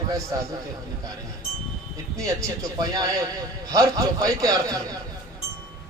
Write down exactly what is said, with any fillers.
साधु के अपनी कार्य है। इतनी अच्छी चौपाइयां है, हर चौपाई के अर्थ है।